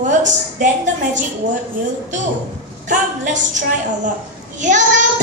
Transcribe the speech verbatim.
works, then the magic word will do. Come, let's try our luck. Here